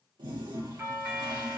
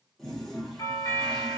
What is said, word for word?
(no speech)